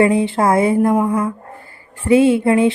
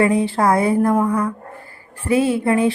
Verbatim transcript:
गणेशाय नमः. श्री गणेश